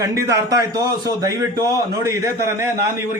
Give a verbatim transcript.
ಖಂಡಿತ ಅರ್ಥ ಆಯ್ತು. ಸೊ ದಯವಿಟ್ಟು ನೋಡಿ, ಇದೇ ತರನೇ ನಾನು ಇವ್ರಿಗೆ